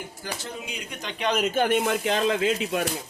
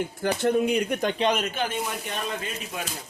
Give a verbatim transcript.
லட்சலுங்கி இருக்குது, தைக்காத இருக்குது. அதே மாதிரி கேரளா வேட்டி பாருங்கள்,